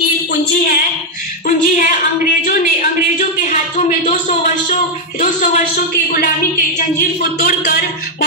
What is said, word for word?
की कुंजी है कुंजी है अंग्रेजों ने अंग्रेजों के हाथों में दो सौ वर्षों दो सौ वर्षों की गुलामी के जंजीर को तोड़कर